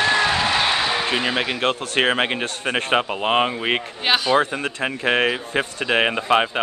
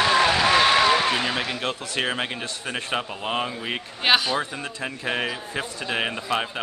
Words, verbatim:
Junior Megan Goethel's here. Megan just finished up a long week. Yeah. Fourth in the ten K, fifth today in the five thousand.